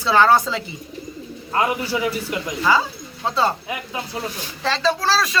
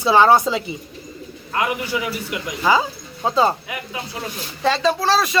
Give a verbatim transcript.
আরো আছে নাকি? আরো দুশো টাকা ডিসকাউন্ট পাই। হ্যাঁ কত? একদম ষোলোশো, একদম পনেরোশো।